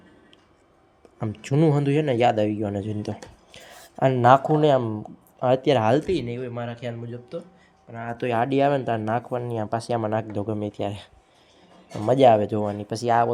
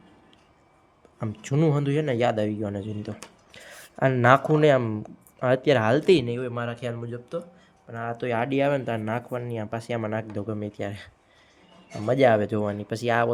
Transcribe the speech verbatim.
આમ જૂનું હંધું છે ને યાદ આવી ગયું ને જોઈને તો આ નાખવું ને આમ અત્યારે હાલતી નહીં હોય મારા ખ્યાલ મુજબ તો, પણ આ તો આડી આવે ને તો આ નાખવાની પાછી આમાં નાખી દો ગમે ત્યારે, મજા આવે જોવાની. પછી આ